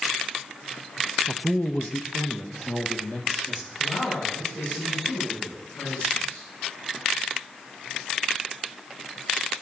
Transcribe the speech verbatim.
A fool was the eminent elder Mencius. Wow, they see you too, for instance.